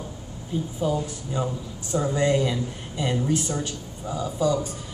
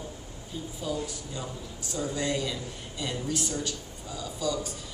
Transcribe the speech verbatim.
folks, you know, survey and, and research uh, folks.